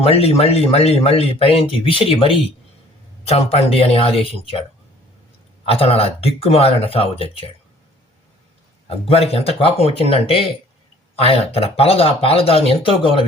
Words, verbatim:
మళ్ళీ మళ్ళీ మళ్ళీ మళ్ళీ పైనుంచి విసిరి మరీ చంపండి అని ఆదేశించాడు. అతను అలా దిక్కుమాలిన సావు తెచ్చాడు. అక్బర్కి ఎంత కోపం వచ్చిందంటే ఆయన తన పాలదా పాలదాన్ని ఎంతో గౌరవి